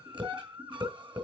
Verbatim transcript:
(no speech)